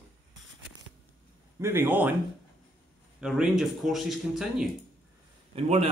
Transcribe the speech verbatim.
Moving on, a range of courses continue. In one